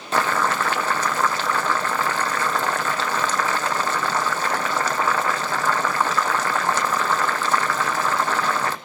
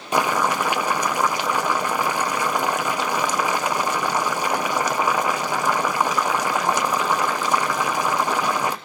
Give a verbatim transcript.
(no speech)